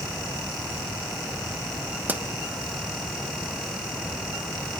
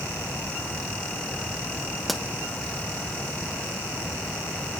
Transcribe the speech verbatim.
(no speech)